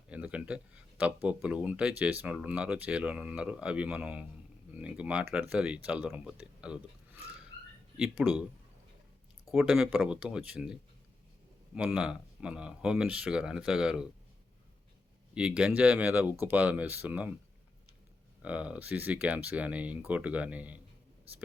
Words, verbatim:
ఎందుకంటే తప్పు ఒప్పులు ఉంటాయి, చేసిన వాళ్ళు ఉన్నారు, చేయని వాళ్ళు ఉన్నారు. అవి మనం ఇంక మాట్లాడితే అది చాలా దూరం పోద్ది. అదొద్దు. ఇప్పుడు కూటమి ప్రభుత్వం వచ్చింది. మొన్న మన హోమ్ మినిస్టర్ గారు అనిత గారు ఈ గంజాయి మీద ఉక్కుపాదం వేస్తున్నాం, సీసీ క్యామ్స్ కానీ ఇంకోటి కానీ